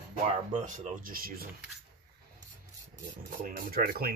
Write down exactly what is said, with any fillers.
wire brush that I was just using. Clean. I'm gonna try to clean